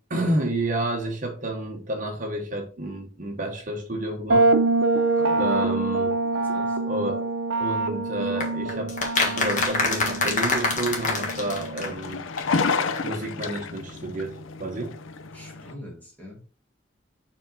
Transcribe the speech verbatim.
Ja, also ich habe dann danach habe ich halt 'n 'n Bachelorstudium gemacht. Ähm, Krass. u und, äh, ich habe da dann bin ich nach Berlin gezogen und habe da, ähm, Musikmanagement studiert quasi. Spannend, ja.